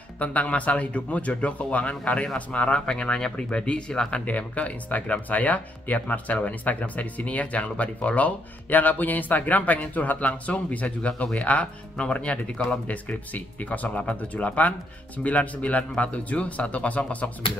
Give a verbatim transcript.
tentang masalah hidupmu, jodoh, keuangan, karir, asmara, pengen nanya pribadi, silahkan D M ke Instagram saya di at marcelwan. Instagram saya di sini ya, jangan lupa di follow. Yang nggak punya Instagram, pengen curhat langsung, bisa juga ke W A, nomornya ada di kolom deskripsi di nol delapan tujuh delapan sembilan sembilan empat tujuh satu nol nol nol sembilan.